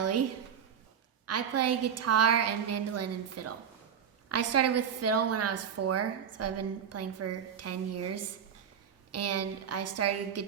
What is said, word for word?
I play guitar and mandolin and fiddle. I started with fiddle when I was four, so I've been playing for ten years. And I started